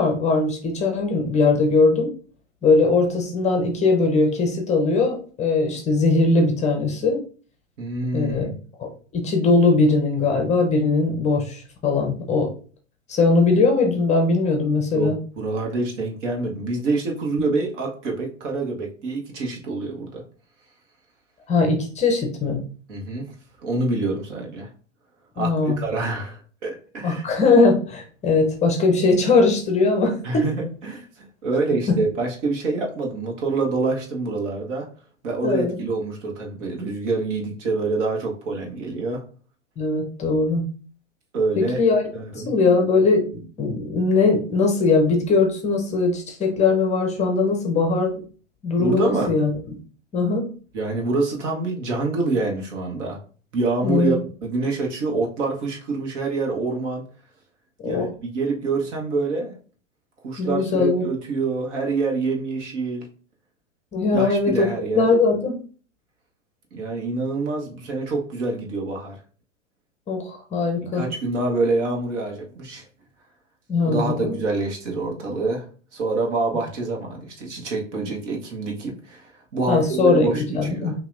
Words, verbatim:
varmış. Geçen gün bir yerde gördüm. Böyle ortasından ikiye bölüyor, kesit alıyor. Ee, işte zehirli bir tanesi. Ee, Hmm. o- içi dolu birinin galiba, birinin boş falan. O sen onu biliyor muydun? Ben bilmiyordum mesela. Yok, buralarda hiç denk gelmedim. Bizde işte kuzu göbeği, ak göbek, kara göbek diye iki çeşit oluyor burada. Ha, iki çeşit mi? Hı hı. Onu biliyorum sadece. Ak ve Aa, kara. bak. Evet, başka bir şey çağrıştırıyor ama. Öyle işte. Başka bir şey yapmadım. Motorla dolaştım buralarda. Ve o da Evet, etkili olmuştur tabii. Böyle rüzgar yedikçe böyle daha çok polen geliyor. evet doğru. Peki Öyle ya nasıl giderdim. ya böyle ne nasıl ya bitki örtüsü nasıl, çiçekler mi var şu anda, nasıl bahar durumu, Burada nasıl mı? yani? Aha. Yani burası tam bir jungle yani şu anda. Hı Yağmur yağıyor, hı. güneş açıyor, otlar fışkırmış, her yer orman. Yani Oh, bir gelip görsen böyle, ne kuşlar güzel. sürekli ötüyor, her yer yemyeşil. Ya Yaş bir evet, de o her yer. güzel zaten. Yani inanılmaz, bu sene çok güzel gidiyor bahar. Oh, harika. Birkaç gün daha böyle yağmur yağacakmış. O daha da Ya. güzelleştirir ortalığı. Sonra bağ bahçe zamanı, işte çiçek, böcek, ekim, dikim. Bu Ha, hafta böyle sonra boş geçiyor. gideceğim.